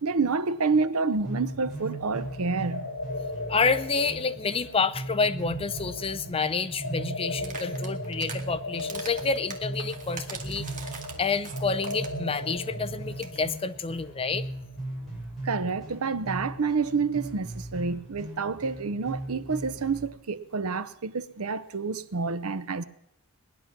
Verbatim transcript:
They're not dependent on humans for food or care. Aren't they? Like many parks provide water sources, manage vegetation, control predator populations. Like we are intervening constantly, and calling it management doesn't make it less controlling, right? Correct, but that management is necessary. Without it, you know, ecosystems would ca- collapse because they are too small and isolated.